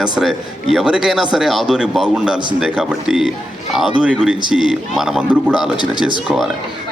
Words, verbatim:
సరే ఎవరికైనా సరే ఆదోని బాగుండాల్సిందే. కాబట్టి ఆదోని గురించి మనమందరూ కూడా ఆలోచన చేసుకోవాలి.